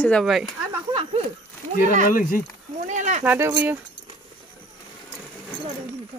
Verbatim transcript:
Thế ra vậy. Ai bảo không làm thử. Kia là lưng gì? Mua nè là. Là đưa bây giờ.